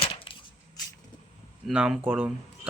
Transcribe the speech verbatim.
নামকরণ